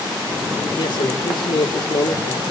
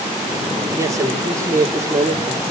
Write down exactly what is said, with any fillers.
Listen, this milk is wonderful.